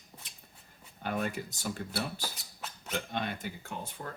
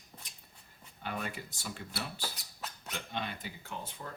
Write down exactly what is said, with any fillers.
I like it, some people don't, but I think it calls for it.